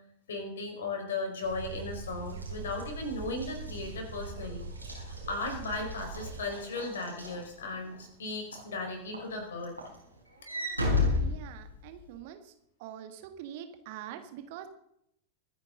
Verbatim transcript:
painting, or the joy in a song without even knowing the creator personally. Art bypasses cultural barriers and speaks directly to the heart. Yeah, and humans also create arts because